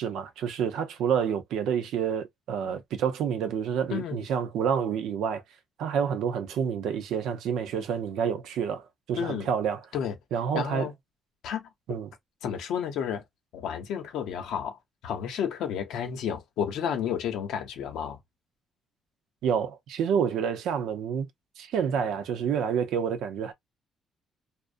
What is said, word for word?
是嘛，就是它除了有别的一些呃比较出名的，比如说像你嗯你像鼓浪屿以外，它还有很多很出名的一些，像集美学村，你应该有去了，就是很嗯，漂亮。对。然后它，然后它嗯，怎么说呢，就是环境特别好，城市特别干净，我不知道你有这种感觉吗？有，其实我觉得厦门现在呀，就是越来越给我的感觉